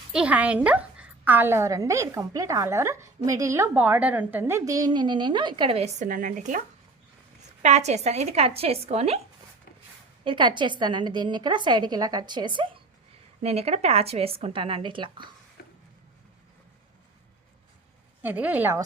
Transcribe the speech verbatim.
ఈ hand all over అండి, ఇది కంప్లీట్ ఆల్ ఓవర్. మిడిల్లో బార్డర్ ఉంటుంది, దీనిని నేను ఇక్కడ వేస్తున్నానండి, ఇట్లా ప్యాచ్ చేస్తాను. ఇది కట్ చేసుకొని ఇది కట్ చేస్తానండి, దీన్ని ఇక్కడ సైడ్కి ఇలా కట్ చేసి నేను ఇక్కడ ప్యాచ్ వేసుకుంటానండి. ఇట్లా ఇది ఇలా